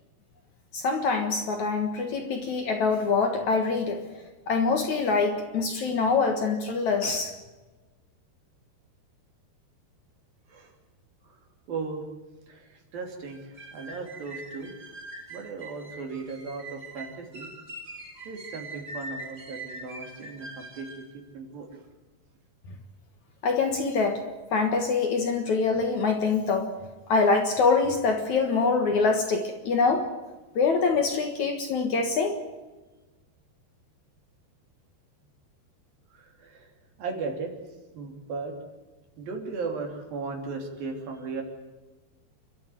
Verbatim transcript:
Sometimes, but I'm pretty picky about what I read. I mostly like mystery novels and thrillers. Oh, interesting. I love those too. But I also read a lot of fantasy. There's something fun about getting lost in a completely different world. I can see that. Fantasy isn't really my thing though. I like stories that feel more realistic, you know, where the mystery keeps me guessing. I get it, but don't you ever want to escape from real life?